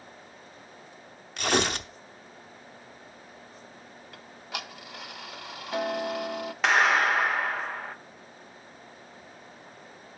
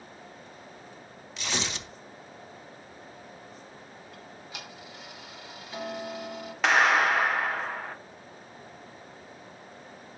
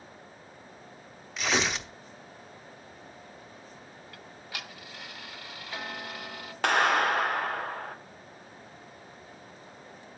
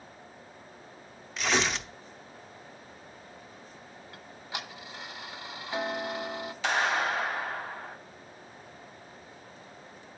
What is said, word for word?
(no speech)